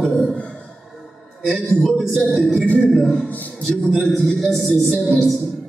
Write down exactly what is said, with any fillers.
Et pour votre chef de tribune, je voudrais dire S C C merci.